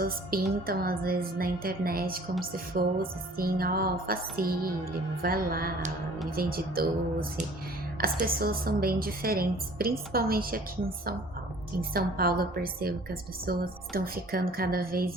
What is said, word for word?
pessoas pintam às vezes na internet como se fosse assim, ó, facílimo, vai lá e vende doce. As pessoas são bem diferentes, principalmente aqui em São Paulo. Em São Paulo eu percebo que as pessoas estão ficando cada vez